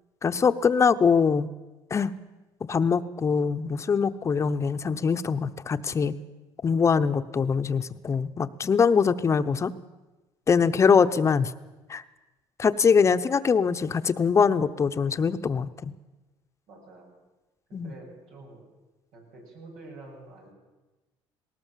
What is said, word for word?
그러니까 수업 끝나고 뭐 밥 먹고 뭐 술 먹고 이런 게 참 재밌었던 것 같아. 같이 공부하는 것도 너무 재밌었고 막 중간고사, 기말고사 때는 괴로웠지만 같이 그냥 생각해보면 지금 같이 공부하는 것도 좀 재밌었던 것 같아. 맞아요. 음. 그때 좀 그냥 그 친구들이랑 아니